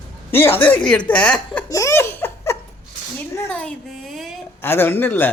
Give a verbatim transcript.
ஏய் அதை எதுக்கு எடுத்த? என்னடா இது? அது ஒன்றும் இல்லை.